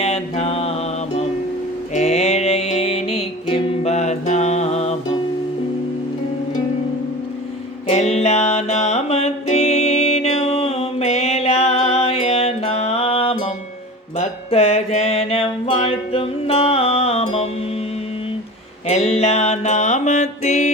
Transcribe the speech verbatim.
നാമം ഏഴെനിക്കിമ്പനാമം എല്ലാ നാമത്തിനും മേലായ നാമം ഭക്തജനം വാഴ്ത്തും നാമം എല്ലാ നാമത്തിൽ